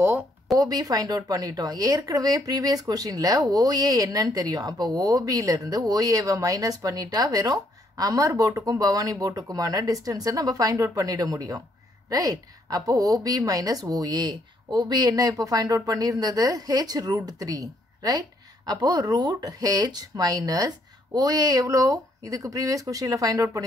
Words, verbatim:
O B find out பண்ணிட்டோம். ஏற்கனவே previous கொஸ்டின்ல O A என்னன்னு தெரியும். அப்போ O B ல இருந்து O A வை மைனஸ் பண்ணிட்டா வெறும் அமர் போட்டுக்கும் பவானி போட்டுக்குமான டிஸ்டன்ஸை நம்ம ஃபைண்ட் அவுட் பண்ணிட முடியும். ரைட்? அப்போ O B minus O A. O B என்ன இப்போ find out பண்ணியிருந்தது? H root three. Right? அப்போ root H minus O A எவ்வளோ? இதுக்கு ப்ரீவியஸ் கொஸ்டின்ல ஃபைண்ட் அவுட் பண்ணி